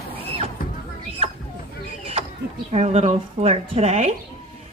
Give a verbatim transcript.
our little flirt today.